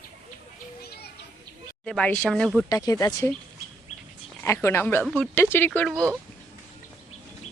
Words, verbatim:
বাড়ির সামনে ভুট্টা ক্ষেত আছে, এখন আমরা ভুট্টা চুরি করব।